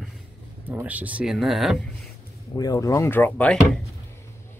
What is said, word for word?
Not much to see in there. Wee old long drop bay.